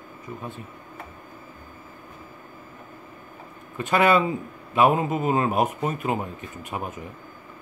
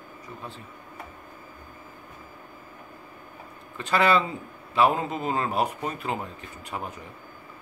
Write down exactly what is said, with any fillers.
쭉 하세요. 그 차량 나오는 부분을 마우스 포인트로만 이렇게 좀 잡아줘요.